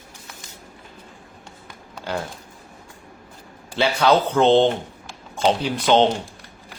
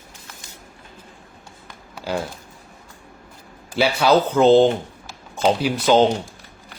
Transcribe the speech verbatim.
เออและเขาโครงของพิมพ์ทรง